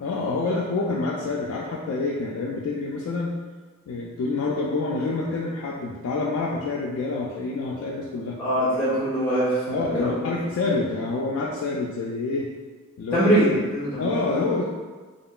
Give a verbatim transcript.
اه هو لا هو كان ميعاد ثابت، عارف حتى ايه، كانت ايام بتجري مثلا إيه، تقول النهارده الجمعه من غير ما تكلم حد، انت تعالى الملعب هتلاقي الرجاله وهتلاقينا وهتلاقي الناس كلها. اه تلاقي كله واقف اه لان هو جنب. عارف ثابت، يعني هو ميعاد ثابت زي ايه اللي هو. تمرين كأنه اه تمرين. هو